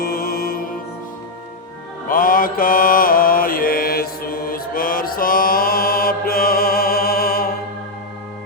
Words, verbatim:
Maka Yesus bersabda,